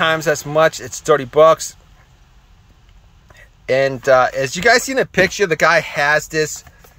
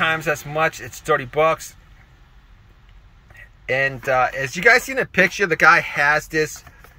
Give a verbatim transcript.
times as much. It's thirty bucks. And uh, as you guys see in the picture, the guy has this